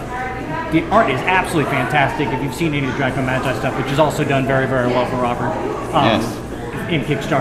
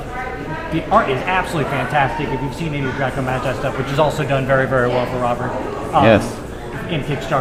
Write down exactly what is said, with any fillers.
The art is absolutely fantastic if you've seen any of the Draco Magi stuff, which is also done very, very well for Robert. Um, yes. In Kickstarter.